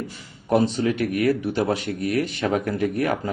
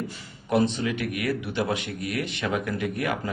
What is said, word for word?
কনসুলেটে গিয়ে, দূতাবাসে গিয়ে, সেবা কেন্দ্রে গিয়ে আপনার